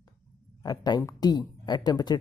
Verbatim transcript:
at time T, at temperature